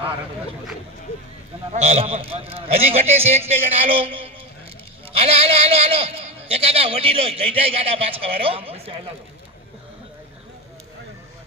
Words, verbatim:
હાલો હજી ઘટે છે એક બે જણા. હાલો હાલો હાલો હાલો હાલો એકાદા વડીલો ગઈઢાઈ ગાડા પાછા વાળો.